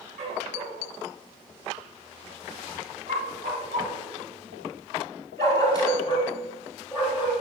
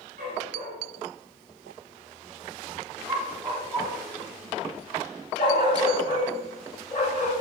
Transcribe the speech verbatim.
(no speech)